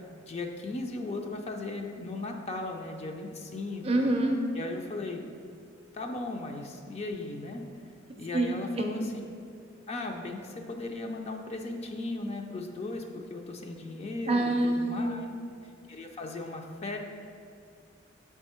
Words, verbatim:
dia quinze e o outro vai fazer no Natal, né? Dia vinte e cinco. Uhum. E aí eu falei, tá bom, mas e aí, né? E Sim. aí ela falou assim, ah, bem que você poderia mandar um presentinho, né, pros dois, porque eu tô sem dinheiro ah. e tudo mais. Queria fazer uma festa.